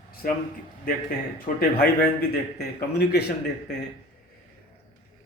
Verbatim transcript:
श्रम देखते हैं, छोटे भाई बहन भी देखते हैं, कम्युनिकेशन देखते हैं।